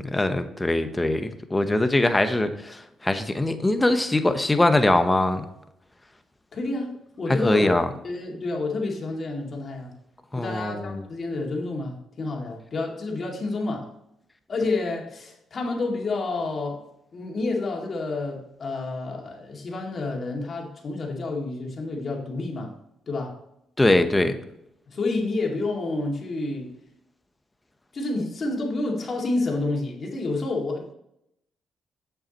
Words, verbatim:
嗯，对对，我觉得这个还是还是挺你你能习惯习惯得了吗？肯定啊，我还觉得，可以啊。呃，对啊，我特别喜欢这样一种状态啊，就大家相哦，互之间的尊重嘛，挺好的，比较就是比较轻松嘛，而且他们都比较，你你也知道这个呃，西方的人他从小的教育就相对比较独立嘛，对吧？对对，所以你也不用去，就是你甚至都不用操心什么东西，就是有时候我